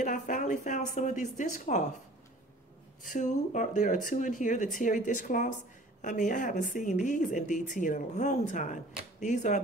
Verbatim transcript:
And I finally found some of these dishcloths. Two, or there are two in here, the terry dishcloths. I mean, I haven't seen these in D T in a long time. These are